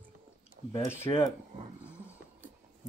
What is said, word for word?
Best shit.